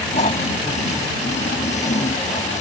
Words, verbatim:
(no speech)